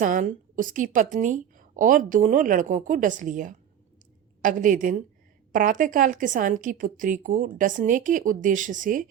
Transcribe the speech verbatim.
किसान, उसकी पत्नी और दोनों लड़कों को डस लिया। अगले दिन प्रातःकाल किसान की पुत्री को डसने के उद्देश्य से